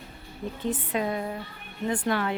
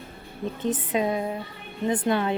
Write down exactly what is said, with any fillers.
якийсь, не знаю,